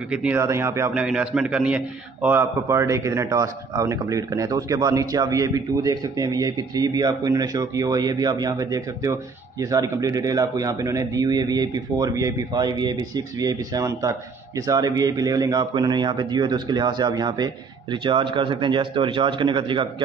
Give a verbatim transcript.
कितनी ज़्यादा यहाँ पे आपने इन्वेस्टमेंट करनी है और आपको पर डे कितने टास्क आपने कंप्लीट करने हैं। तो उसके बाद नीचे आप वी आई पी टू देख सकते हैं, वी आई पी थ्री भी आपको इन्होंने शो किया हुआ है, ये भी आप यहाँ पे देख सकते हो। ये सारी कंप्लीट डिटेल आपको यहाँ पे इन्होंने दी हुई है, we I P four, we I P five, we I P six, we I P seven तक ये सारे वी आई पी लेवलिंग आपको इन्होंने यहाँ पे दी हुई है। तो उसके लिहाज से आप यहाँ पे रिचार्ज कर सकते हैं। जैसे तो रिचार्ज करने का तरीका